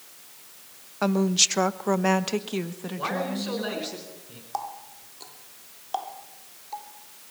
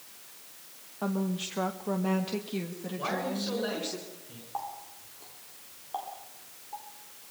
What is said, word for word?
A moonstruck romantic youth at a German university.